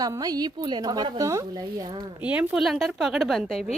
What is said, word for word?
అమ్మ ఈ పూలేనా మొత్తం? ఏం పూలు అంటారు? పగడబంతి ఇవి.